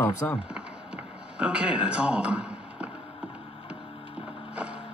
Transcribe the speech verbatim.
hope so. Okay, that's all of them.